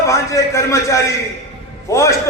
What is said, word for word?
भांजे कर्मचारी पोस्ट